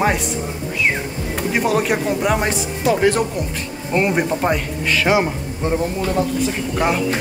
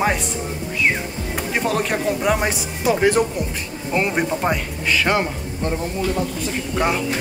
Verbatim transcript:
Mas o Gui falou que ia comprar, mas talvez eu compre. Vamos ver, papai. Chama. Agora vamos levar tudo isso aqui pro carro.